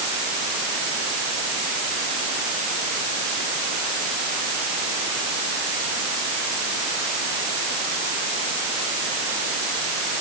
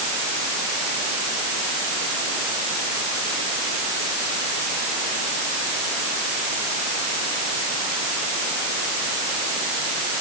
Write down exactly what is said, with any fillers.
(no speech)